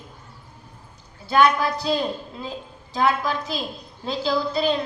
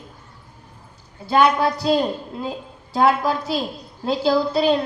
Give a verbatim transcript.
ઝાડ પરથી ઝાડ પરથી નીચે ઉતરી